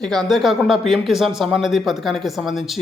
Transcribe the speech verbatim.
ఇక అంతేకాకుండా పీఎం కిసాన్ సమ్మాన్ నిధి పథకానికి సంబంధించి